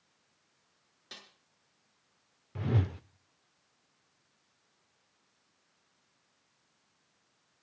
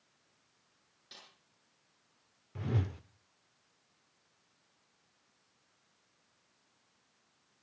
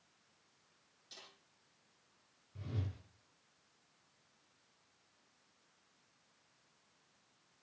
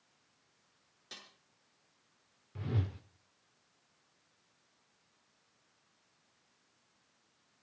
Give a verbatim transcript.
(no speech)